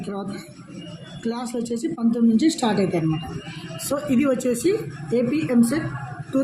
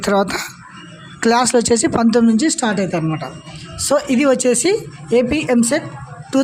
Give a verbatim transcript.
తర్వాత క్లాస్లు వచ్చేసి పంతొమ్మిది నుంచి స్టార్ట్ అవుతాయి అనమాట. సో ఇది వచ్చేసి ఏపీ ఎంసెట్